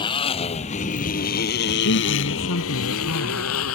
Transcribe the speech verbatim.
Something